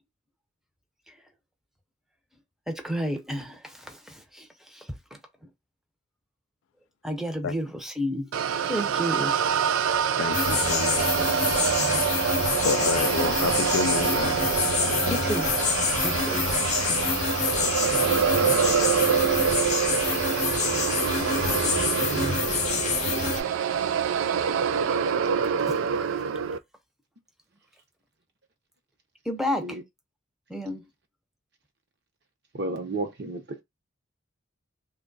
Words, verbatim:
That's great. I get a beautiful scene. Thank you. Thank you. Well, happy to meet you. You too. You too. You're back. Yeah. Well, I'm walking with the